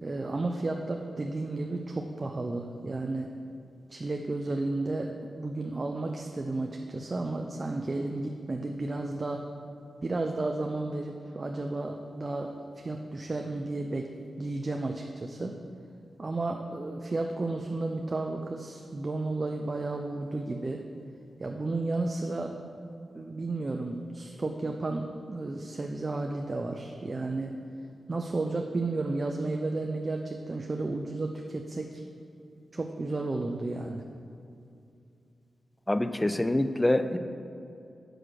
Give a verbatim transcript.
Ee, ama fiyatlar dediğim gibi çok pahalı. Yani çilek özelinde bugün almak istedim açıkçası ama sanki elim gitmedi. Biraz daha biraz daha zaman verip acaba daha fiyat düşer mi diye bekleyeceğim açıkçası. Ama fiyat konusunda mütabıkız. Don olayı bayağı vurdu gibi. Ya bunun yanı sıra bilmiyorum, stok yapan sebze hali de var. Yani nasıl olacak bilmiyorum. Yaz meyvelerini gerçekten şöyle ucuza tüketsek çok güzel olurdu yani. Abi kesinlikle